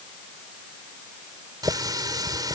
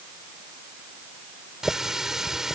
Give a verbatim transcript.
(no speech)